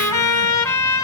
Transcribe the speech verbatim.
(no speech)